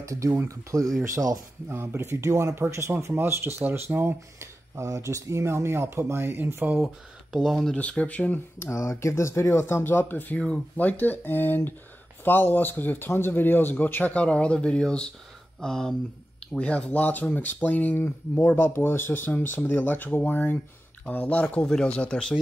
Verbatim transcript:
to do one completely yourself. Uh, but if you do want to purchase one from us, just let us know. Uh, just email me. I'll put my info below in the description. Uh, give this video a thumbs up if you liked it, and follow us because we have tons of videos, and go check out our other videos. Um, we have lots of them explaining more about boiler systems, some of the electrical wiring, uh, a lot of cool videos out there. So